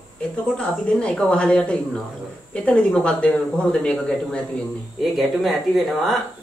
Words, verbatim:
එතකොට අපි දෙන්න එක වහලයට ඉන්නවා. එතනදී මොකද්ද කොහොමද මේක ගැටුම ඇති වෙන්නේ? ඒ ගැටුම ඇති වෙනවා